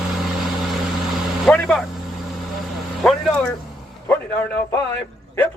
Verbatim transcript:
Twenty bucks. Twenty dollars. Twenty dollars now. Five. Yep.